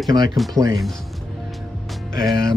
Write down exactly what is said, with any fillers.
and I complained. And